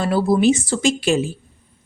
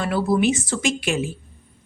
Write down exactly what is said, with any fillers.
मनोभूमी सुपीक केली.